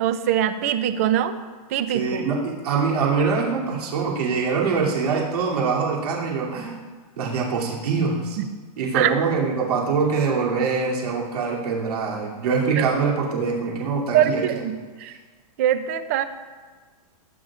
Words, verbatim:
O sea, típico, ¿no? Sí, Típico. no, y a mí, a mí una vez me pasó que llegué a la universidad y todo, me bajo del carro y yo, "Ah, las diapositivas". Y fue como que mi papá tuvo que devolverse a buscar el pendrive. Yo explicándole por teléfono, y que no, está aquí, Porque, aquí. ¿qué te pasa?